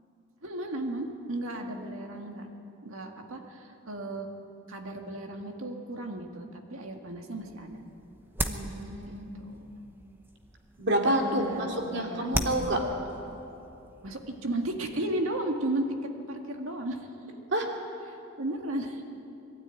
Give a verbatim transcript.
Aman aman, nggak ada belerang, nggak nggak apa, eee, kadar belerangnya tuh kurang gitu, tapi air panasnya masih ada. Gitu. Berapa tuh masuknya? Kamu tahu nggak? Masuk ih cuman tiket ini doang, cuman tiket parkir doang. Hah? Beneran.